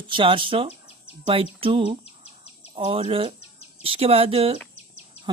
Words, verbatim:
चार सौ by two और इसके बाद